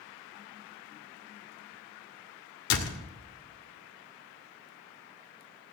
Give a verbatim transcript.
(no speech)